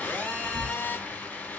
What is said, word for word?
(no speech)